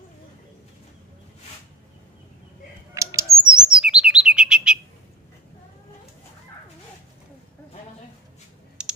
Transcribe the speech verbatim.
(no speech)